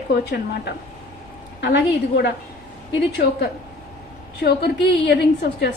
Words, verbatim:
పెట్టుకోవచ్చు అన్నమాట. అలాగే ఇది కూడా ఇది చోకర్, చోకర్ కి ఇయర్ రింగ్స్ వచ్చేస్తాయి.